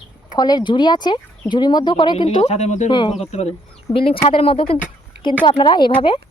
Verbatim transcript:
ফলের ঝুড়ি আছে, ঝুড়ির মধ্যেও করে কিন্তু হ্যাঁ বিল্ডিং ছাদের মধ্যেও কিন্তু কিন্তু আপনারা এভাবে